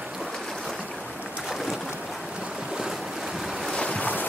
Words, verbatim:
(no speech)